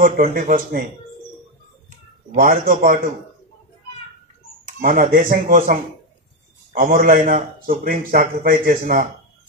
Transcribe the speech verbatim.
twenty ఫస్ట్ని వారితో పాటు మన దేశం కోసం అమరులైన సుప్రీం సాక్రిఫైస్ చేసిన